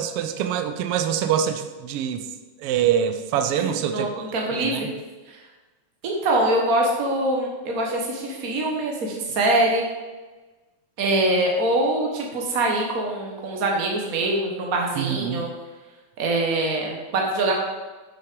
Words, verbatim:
as coisas que mais, o que mais você gosta de, de é, fazer no seu no, tempo, no tempo livre? Então, eu gosto, eu gosto de assistir filme, assistir série, é, ou tipo sair com, com os amigos mesmo, num barzinho, é, jogar